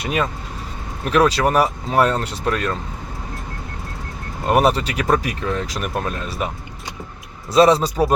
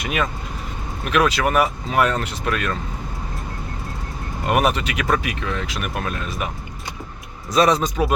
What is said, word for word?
чи ні. Ну, коротше, вона має, ну, зараз перевіримо. Вона тут тільки пропікує, якщо не помиляюсь, да. Зараз ми спробуємо